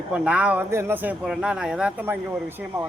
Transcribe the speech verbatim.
இப்போ நான் வந்து என்ன செய்ய போகிறேன்னா, நான் யதார்த்தமாக இங்கே ஒரு விஷயமா